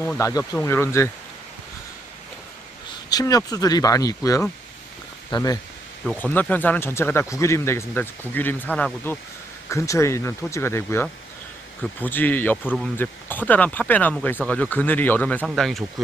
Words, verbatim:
낙엽송 이런 이제 침엽수들이 많이 있고요. 그 다음에 요 건너편 산은 전체가 다 구규림 되겠습니다. 구규림 산하고도 근처에 있는 토지가 되고요. 그 부지 옆으로 보면 이제 커다란 파배나무가 있어가지고 그늘이 여름에 상당히 좋고요.